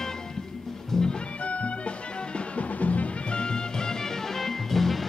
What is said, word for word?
(no speech)